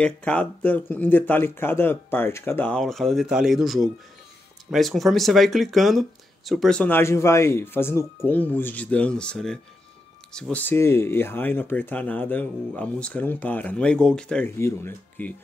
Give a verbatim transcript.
é cada, em detalhe cada parte, cada aula, cada detalhe aí do jogo. Mas conforme você vai clicando, seu personagem vai fazendo combos de dança, né? Se você errar e não apertar nada, a música não para. Não é igual o Guitar Hero, né? Que